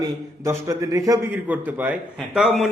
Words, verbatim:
আমি দশটা দিন রেখেও বিক্রি করতে পাই, তাও মনে